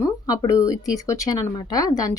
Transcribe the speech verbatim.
అప్పుడు తీసుకొచ్చాను అనమాట దంచు